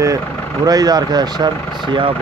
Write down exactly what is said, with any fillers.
Burayı da arkadaşlar siyah